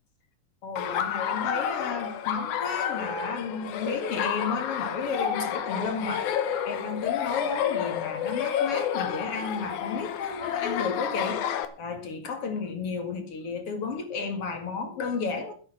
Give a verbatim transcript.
Ồ, bạn ơi, em thấy, a, nóng quá mà á em biết chị em á nó nổi, ơ, sởi tùm lum mà, em đang tính nấu món gì mà nó mát mát mà dễ ăn mà hổng biết nó nó ăn được á chị. Ờ, chị có kinh nghiệm nhiều thì chị tư vấn giúp em vài món đơn giản.